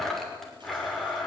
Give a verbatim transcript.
(no speech)